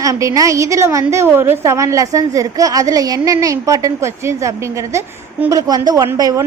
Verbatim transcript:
அப்படின்னா இதில் வந்து ஒரு செவன் லெசன்ஸ் இருக்குது. அதில் என்னென்ன இம்பார்ட்டன்ட் கொஸ்டின்ஸ் அப்படிங்கிறது உங்களுக்கு வந்து ஒன் பை ஒன்